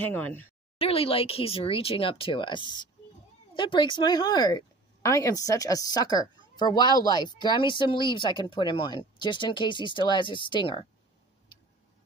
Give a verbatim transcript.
Hang on. Literally like he's reaching up to us. That breaks my heart. I am such a sucker for wildlife. Grab me some leaves I can put him on, just in case he still has his stinger.